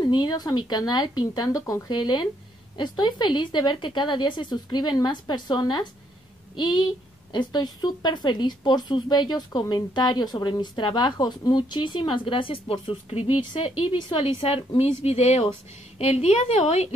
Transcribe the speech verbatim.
Bienvenidos a mi canal Pintando con Helen. Estoy feliz de ver que cada día se suscriben más personas y estoy súper feliz por sus bellos comentarios sobre mis trabajos. Muchísimas gracias por suscribirse y visualizar mis videos. El día de hoy